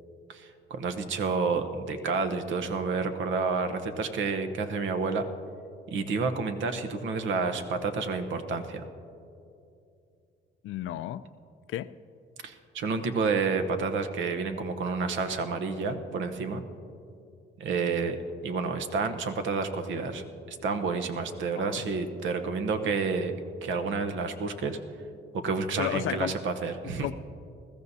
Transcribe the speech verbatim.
Cuando has dicho de caldos y todo eso, me he recordado a recetas que, que hace mi abuela y te iba a comentar si tú conoces las patatas a la importancia. No. ¿Qué? Son un tipo de patatas que vienen como con una salsa amarilla por encima. Eh, y bueno, están, son patatas cocidas. Están buenísimas. De verdad, sí, te recomiendo que, que alguna vez las busques o que busques a O, o alguien que sea, las com- sepa hacer. com-